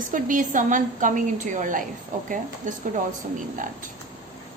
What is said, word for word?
This could be someone coming into your life, okay? This could also mean that.